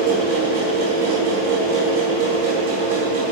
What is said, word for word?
(no speech)